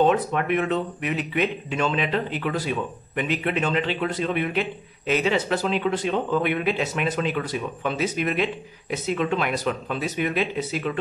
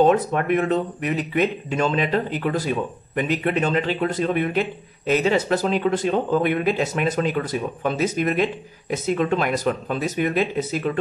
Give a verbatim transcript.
false, what we will do? We will equate denominator equal to zero. When we equate denominator equal to zero, we will get either s plus one equal to zero or we will get s minus one equal to zero. From this we will get s equal to minus one. From this we will get s equal to